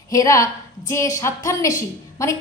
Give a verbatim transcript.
হেরা যে স্বার্থান্বেষী, মানে